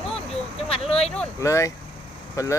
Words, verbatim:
นู่นอยู่จังหวัดเลยนู่นเลยคนเลย